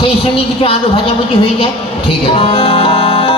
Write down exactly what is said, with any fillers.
সেই সঙ্গে কিছু আলু ভাজাভুজি হয়ে যায়। ঠিক আছে।